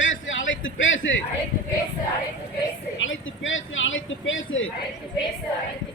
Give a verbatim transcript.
பேசு அழைத்து பேசு அழைத்து பேசு அழைத்து பேசு அழைத்து பேசு அழைத்து பேசு